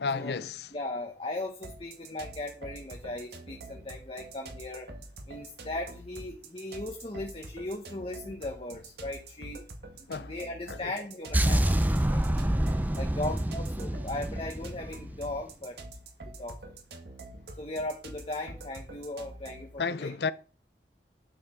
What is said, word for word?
Ah, So yes. yeah, I also speak with my cat very much. I speak sometimes. I come here means that he he used to listen. She used to listen the words, right? She they Okay. understand human language, like dogs also. I but I don't have any dog, but the dogs also. So we are up to the time. Thank you. Uh, thank you for Thank you. today. Thank